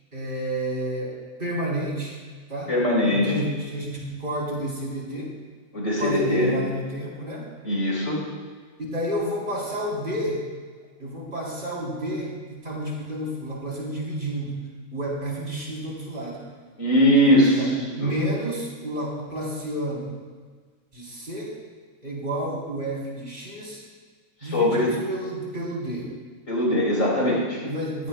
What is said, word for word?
é, permanente, tá? Muita Permanente, gente, a gente corta o D C D T, o pode ser D C D T, prorrogado no tempo, né? isso. E daí eu vou passar o D, eu vou passar o D que está multiplicando o Laplace dividindo o f de x do outro lado. Isso. Menos o Laplaciano de C é igual o f de x sobre pelo, pelo D. Pelo D, exatamente. Vai,